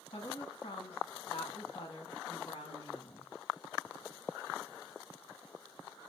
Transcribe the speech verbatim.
Cover with crumbs, dot with butter, and brown onion.